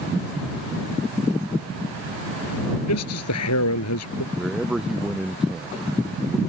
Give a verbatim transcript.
Just as the heron has wherever he went in camp.